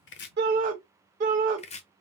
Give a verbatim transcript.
Philip! Philip!